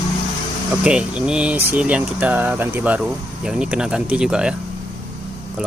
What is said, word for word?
Oke, ini seal yang kita ganti baru. Yang ini kena ganti juga ya.